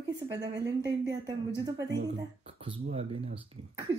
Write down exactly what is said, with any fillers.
कैसे पता Valentine day आता है? मुझे तो पता ही नहीं था। खुशबू आ गई ना उसकी।